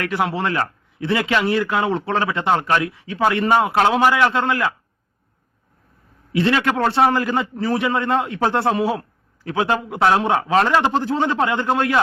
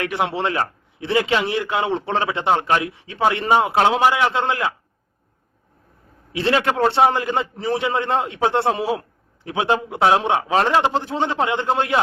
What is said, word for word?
ആയിട്ട് സംഭവമൊന്നുമല്ല. ഇതിനൊക്കെ അംഗീകരിക്കാനോ ഉൾക്കൊള്ളാൻ പറ്റാത്ത ആൾക്കാർ ഈ പറയുന്ന കളവന്മാരായ ആൾക്കാരൊന്നല്ല. ഇതിനൊക്കെ പ്രോത്സാഹനം നൽകുന്ന ന്യൂജൻ എന്ന് പറയുന്ന ഇപ്പോഴത്തെ സമൂഹം, ഇപ്പോഴത്തെ തലമുറ വളരെ അധപ്പതിച്ചു പോകുന്നുണ്ട്, പറയാതിരിക്കാൻ വയ്യ.